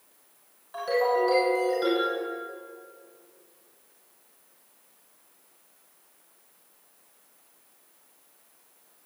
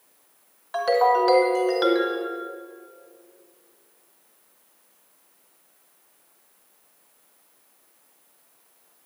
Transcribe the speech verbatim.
(no speech)